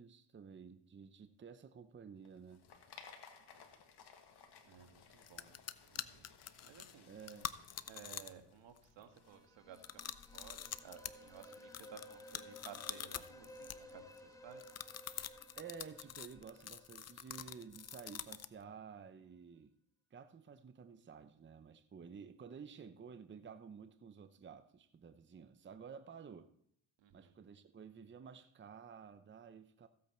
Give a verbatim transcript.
Isso também, de, de ter essa companhia, né? É, muito bom. Mas assim, é... é, uma opção, você falou que o seu gato fica muito fora, eu acho que você tá falando que ele passeia na cozinha, na casa dos seus pais? É, tipo, ele gosta bastante de, de sair, passear e... Gato não faz muita amizade, né? Mas, tipo, ele, quando ele chegou, ele brigava muito com os outros gatos, tipo, da vizinhança. Agora parou. Mas, tipo, Uhum. quando ele chegou, ele vivia machucado, aí ele ficava